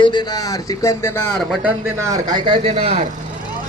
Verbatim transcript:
देणार, चिकन देणार, मटन देणार, काय काय देणार.